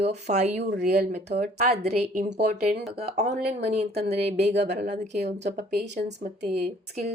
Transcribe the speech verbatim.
Five real method. ಆದ್ರೆ important online ಮನಿ ಅಂತಂದ್ರೆ ಬೇಗ ಬರಲ್ಲ, ಅದಕ್ಕೆ ಒಂದ್ ಸ್ವಲ್ಪ ಪೇಷನ್ಸ್ ಮತ್ತೆ ಸ್ಕಿಲ್